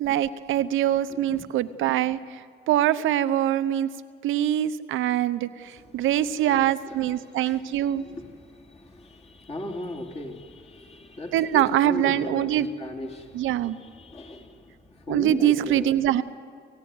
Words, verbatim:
like adios means goodbye, por favor means please, and gracias means thank you. Ah, okay. That's Till now, I have interesting to learned learn only, Spanish. yeah, For only me, these like, greetings I have.